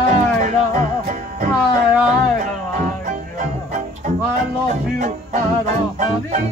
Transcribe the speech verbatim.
I love, I idolize you. I love you, I love honey.